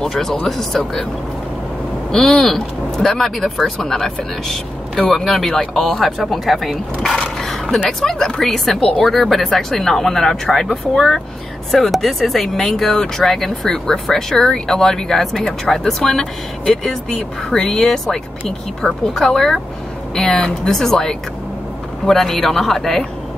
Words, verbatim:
drizzle. This is so good. Mmm. That might be the first one that I finish. Ooh, I'm gonna be like all hyped up on caffeine. The next one's a pretty simple order, but it's actually not one that I've tried before. So this is a mango dragon fruit refresher. A lot of you guys may have tried this one. It is the prettiest like pinky purple color. And this is like what I need on a hot day.